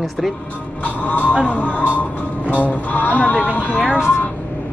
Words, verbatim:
street? I don't know. Oh. I'm not living here, so